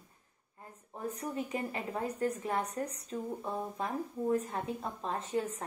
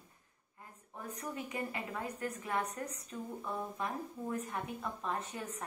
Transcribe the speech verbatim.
As also we can advise these glasses to uh, one who is having a partial sight.